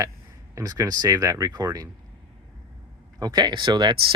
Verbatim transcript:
and it's going to save that recording. Okay, so that's